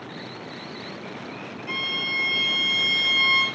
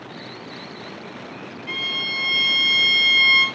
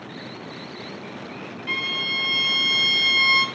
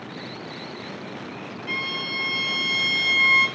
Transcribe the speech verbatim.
(no speech)